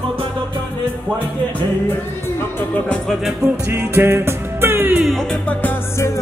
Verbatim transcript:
On va donc donner le foyer. On peut comprendre bien pour T J. Oui! On n'est pas cassé.